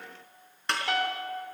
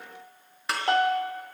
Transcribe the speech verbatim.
(no speech)